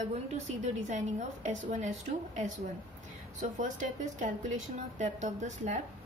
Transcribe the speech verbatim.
We are going to see the designing of S one, S two, S one. So first step is calculation of depth of the slab.